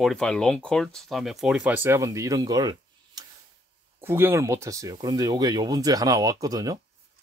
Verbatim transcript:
사십오 롱콜트, 그다음에 사십오 칠십 이런 걸 구경을 못 했어요. 그런데 요게 요 분주에 하나 왔거든요.